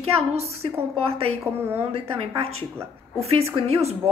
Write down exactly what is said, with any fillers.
que a luz se comporta aí como onda e também partícula. O físico Niels Bohr